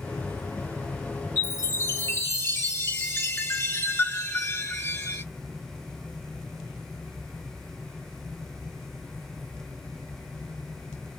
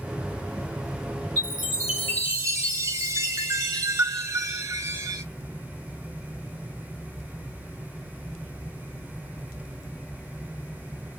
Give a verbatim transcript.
(no speech)